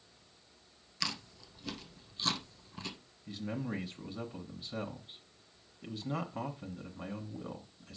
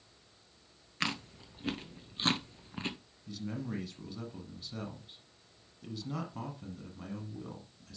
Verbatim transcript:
These memories rose up of themselves. It was not often that of my own will I